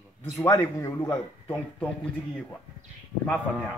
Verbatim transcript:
Dusuba de kun ye olu ka tɔn tɔn kuntigi ye quoi. I m'a faamuya.